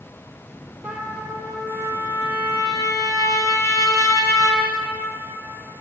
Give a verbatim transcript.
(no speech)